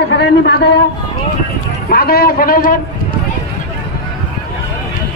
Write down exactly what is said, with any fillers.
सगळ्यांनी मागे या, मागे या सगळेजण.